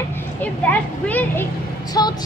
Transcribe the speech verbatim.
If that really told